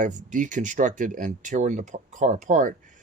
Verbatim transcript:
I've deconstructed and torn the car apart